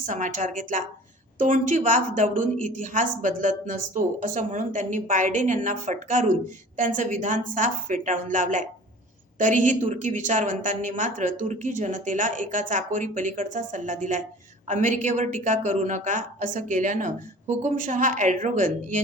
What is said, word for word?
समाचार घेतला. तोंडची वाफ दवडून इतिहास बदलत नसतो असं म्हणून त्यांनी बायडेन यांना फटकारून त्यांचं विधान साफ फेटाळून लावलंय. तरीही तुर्की विचारवंतांनी मात्र तुर्की जनतेला एका चाकोरी पलीकडचा सल्ला दिलाय. अमेरिकेवर टीका करू नका असं केल्यानं हुकुमशहा एर्डोगन